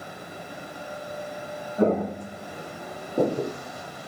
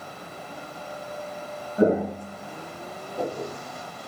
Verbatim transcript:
(no speech)